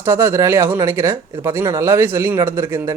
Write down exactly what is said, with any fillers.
தான் இது ரேலி ஆகும்னு நினைக்கிறேன். இது பார்த்திங்கன்னா நல்லாவே செல்லிங் நடந்திருக்கு இந்த